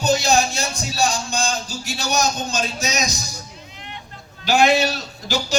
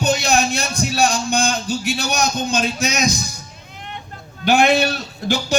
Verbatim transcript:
po yan, yan sila ang ma- ginawa kong marites. Dahil Doktor